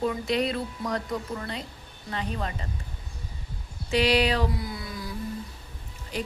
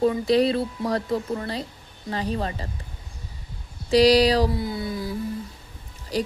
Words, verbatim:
कोणतेही रूप महत्त्वपूर्ण नाही वाटत. ते एक